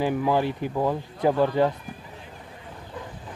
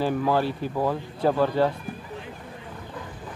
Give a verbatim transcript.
ने मारी थी बॉल जबरदस्त।